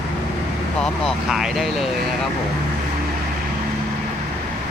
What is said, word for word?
พร้อมออกขายได้เลยนะครับผม